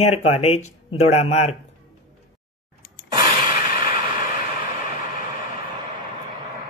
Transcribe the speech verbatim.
Senior College, Dodamarg.